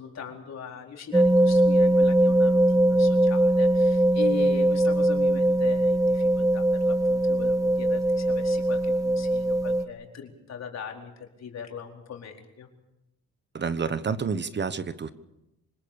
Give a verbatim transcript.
puntando a riuscire a ricostruire quella che è una routine sociale e questa cosa mi mette in difficoltà per l'appunto e volevo chiederti se avessi qualche consiglio, qualche dritta da darmi per viverla un po' meglio. Allora intanto mi dispiace che tu